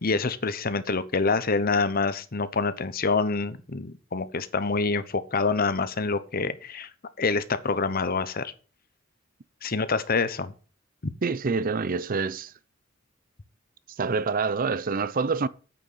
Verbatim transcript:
Y eso es precisamente lo que él hace, él nada más no pone atención, mm, como que está muy enfocado nada más en lo que él está programado a hacer. ¿Sí notaste eso? Sí, sí, no, y eso es, está preparado. Eso en el fondo son